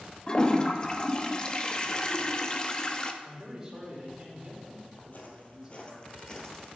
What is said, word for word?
I'm very sorry that you can't get them because like these are